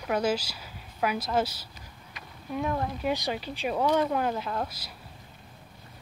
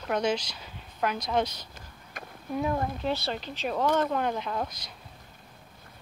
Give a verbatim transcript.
brother's friend's house. No address, so I can show all I want of the house.